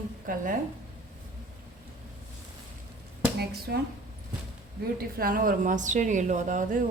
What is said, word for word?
Colour. Next one பியூட்டிஃபுல்லான ஒரு mustard yellow, அதாவது